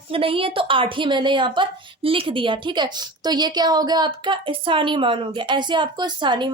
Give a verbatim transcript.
नहीं है तो आठ ही मैंने यहाँ पर लिख दिया, ठीक है। तो ये क्या हो गया आपका स्थानीय मान हो गया। ऐसे आपको स्थानीय